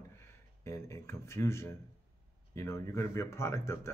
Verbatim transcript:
and, and confusion, you know, you're going to be a product of that.